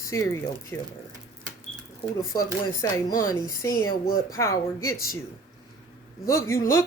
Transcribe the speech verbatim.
Serial killer. Who the fuck wouldn't say money, seeing what power gets you? Look, you look